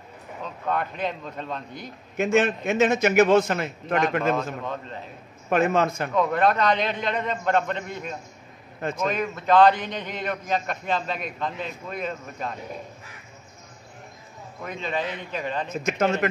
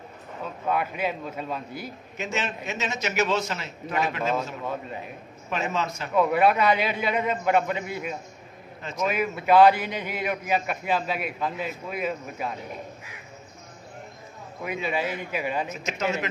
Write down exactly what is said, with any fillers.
काठड़े मुसलमान थी कहंदे कहंदे ने चंगे बहुत सने ਤੁਹਾਡੇ ਪਿੰਡ ਦੇ ਮੁਸਲਮਾਨ ਬਹੁਤ ਲੈ ਭਲੇ ਮਾਨਸ ਸਨ ਘੋਗਰਾ ਦਾ ਲੇਟ ਜਿਹੜੇ ਤੇ ਬਰਾਬਰ ਵੀ ਸੀਗਾ ਕੋਈ ਵਿਚਾਰ ਹੀ ਨਹੀਂ ਸੀ ਰੋਟੀਆਂ ਇਕੱਠੀਆਂ ਬਹਿ ਕੇ ਖਾਂਦੇ ਕੋਈ ਵਿਚਾਰ ਨਹੀਂ ਕੋਈ ਲੜਾਈ ਨਹੀਂ ਝਗੜਾ ਨਹੀਂ